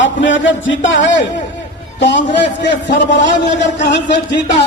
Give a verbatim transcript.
आपने अगर जीता है, कांग्रेस के सरबराह ने अगर कहां से जीता है